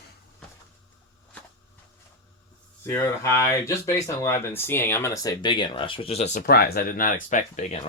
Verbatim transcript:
Zero to high. Just based on what I've been seeing, I'm going to say big inrush, which is a surprise. I did not expect big inrush.